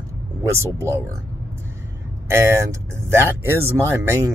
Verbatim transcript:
whistleblower. And that is my main